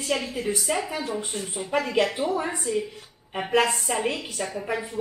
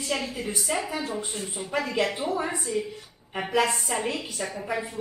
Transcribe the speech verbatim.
spécialité de Sète, hein, donc ce ne sont pas des gâteaux, hein, c'est un plat salé qui s'accompagne souvent